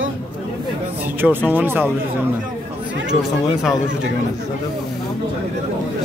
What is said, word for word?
Sichor somoni savdosi mana. Sichor somoni savdosi mana.